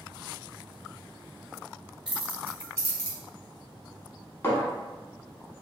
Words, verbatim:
(no speech)